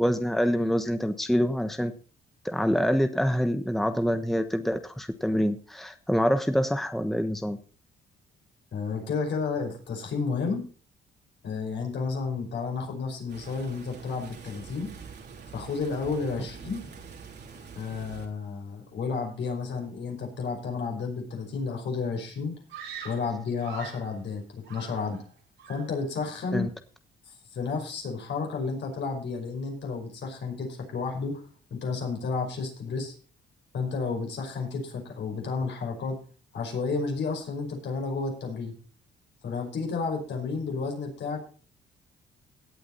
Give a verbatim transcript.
وزن أقل من الوزن اللي أنت بتشيله، علشان ت- على الأقل تأهل العضلة إن هي تبدأ تخش التمرين. فمعرفش ده صح ولا إيه النظام. آه، كده كده التسخين مهم. آه، يعني انت مثلا تعالى ناخد نفس المثال ان انت بتلعب بالتلاتين، فخد الاول العشرين آه والعب بيها. مثلا ايه، انت بتلعب تمن عدات بالتلاتين، لا خد العشرين والعب بيها عشر عدات اتناشر عدة. فانت بتسخن فهمت. في نفس الحركة اللي انت هتلعب بيها. لان انت لو بتسخن كتفك لوحده، انت مثلا بتلعب شيست بريس، فانت لو بتسخن كتفك او بتعمل حركات عشوائية مش دي اصلا اللي انت بتعملها جوه التمرين. فلما بتيجي تلعب التمرين بالوزن بتاعك